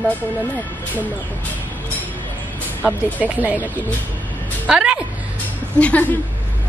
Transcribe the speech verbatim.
मम्मा को ना मैं मम्मा को अब देखते हैं खिलाएगा कि नहीं। अरे